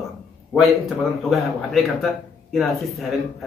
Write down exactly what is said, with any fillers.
waayo inta badan xogaha waxa dhici karta inaad si sahlan